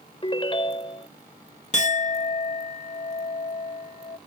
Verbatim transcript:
(no speech)